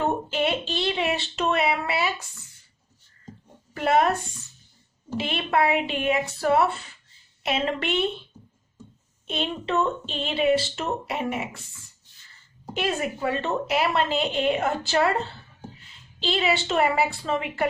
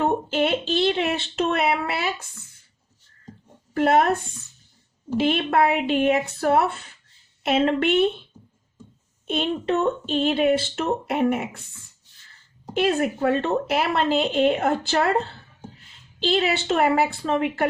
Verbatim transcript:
to a e raised to mx plus d by dx of nb into e raised to nx is equal to m અને a અચળ e raised to mx નો વિકલ્પ